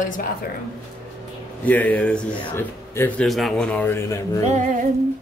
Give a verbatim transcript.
His bathroom. Yeah, yeah, this is, yeah. If, if there's not one already in that room. Man.